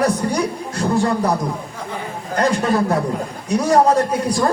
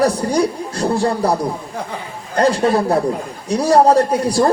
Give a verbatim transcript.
শ্রী সুজন দাদু, এই সুজন দাদু ইনি আমাদেরকে কিছু